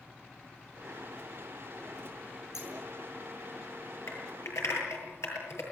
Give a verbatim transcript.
(no speech)